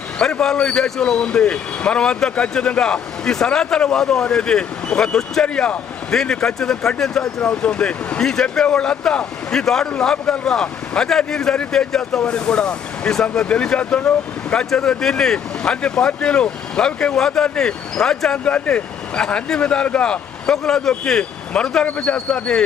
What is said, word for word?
పరిపాలన ఈ దేశంలో ఉంది. మన వద్ద ఖచ్చితంగా ఈ సనాతనవాదం అనేది ఒక దుశ్చర్య. దీన్ని ఖచ్చితంగా ఖండించాల్సిన అవసరం ఉంది. ఈ చెప్పేవాళ్ళంతా ఈ దాడులు ఆపగలరా? అదే నీకు జరిగితే ఏం చేస్తామని కూడా ఈ సంగతి తెలియజేస్తాను. ఖచ్చితంగా దీన్ని అన్ని పార్టీలు లౌకికవాదాన్ని, రాజ్యాంగాన్ని అన్ని విధాలుగా తొక్కులా దొక్కి మరుతరపు చేస్తారని